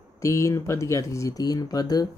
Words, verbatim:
तीन पद ज्ञात कीजिए। तीन पद